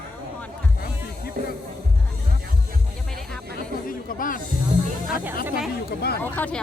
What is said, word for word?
หอนค่ะสี่คลิปแล้วยังไม่ได้อัพอะไรที่อยู่กับบ้านเอาแถวใช่ไหมอยู่กับบ้านเข้าแถว